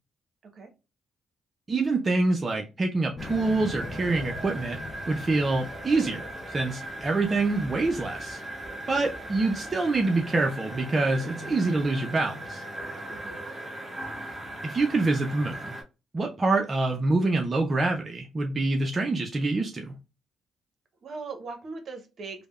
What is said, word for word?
Okay. Even things like picking up tools or carrying equipment would feel easier since everything weighs less. But you'd still need to be careful because it's easy to lose your balance. If you could visit the moon, what part of moving in low gravity would be the strangest to get used to? Well, walking with those big